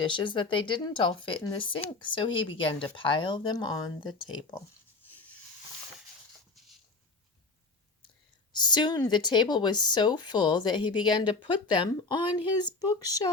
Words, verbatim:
dishes that they didn't all fit in the sink, so he began to pile them on the table. Soon the table was so full that he began to put them on his bookshelf.